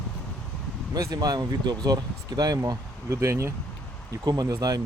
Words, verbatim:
Ми знімаємо відеообзор, скидаємо людині, яку ми не знаємо